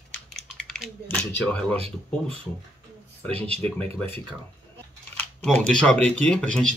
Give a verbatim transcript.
Deixa eu tirar o relógio do pulso pra gente ver como é que vai ficar. Bom, deixa eu abrir aqui pra gente